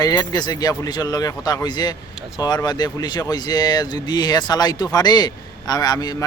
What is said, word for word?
direct গেছে গিয়া পুলিশের লগে কথা কইছে, হওয়ার বাদে পুলিশে কইছে যদি হে চালাইতে পারে আমি